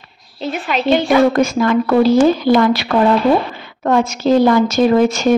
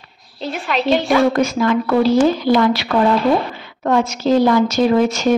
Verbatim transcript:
এই যে সাইকেলটা ওকে স্নান করিয়ে লাঞ্চ করাবো। তো আজকে লাঞ্চে রয়েছে